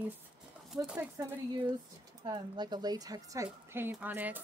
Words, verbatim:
Looks like somebody used um, like a latex type paint on it.